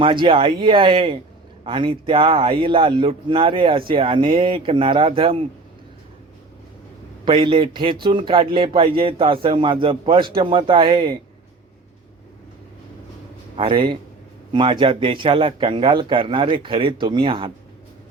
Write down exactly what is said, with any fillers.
माझी आई आहे आणि त्या आईला लुटणारे असे अनेक नराधम पहिले ठेचून काढले पाहिजेत असं माझं स्पष्ट मत आहे. अरे माझ्या देशाला कंगाल करणारे खरे तुम्ही आहात.